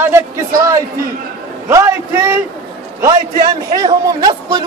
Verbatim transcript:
أنكس رايتي رايتي رايتي أمحيهم ونسط